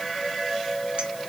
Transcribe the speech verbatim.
(no speech)